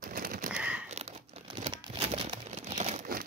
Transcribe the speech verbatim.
(no speech)